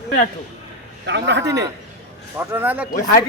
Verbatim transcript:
আমরা হাঁটি নেই ঘটনা হলে